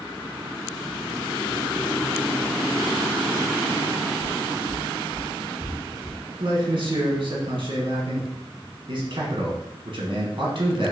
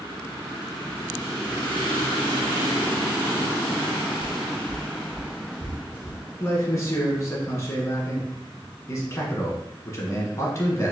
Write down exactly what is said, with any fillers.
Life, monsieur, said Planchet, laughing, is capital, which a man ought to invest